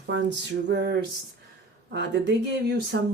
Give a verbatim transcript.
funds reverse, uh, that they gave you some